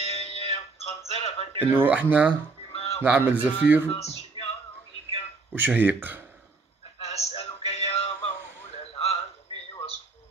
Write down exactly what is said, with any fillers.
إنه إحنا نعمل زفير وشهيق.